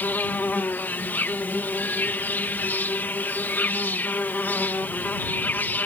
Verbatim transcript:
(no speech)